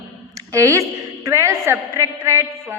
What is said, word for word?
is twelve subtracted from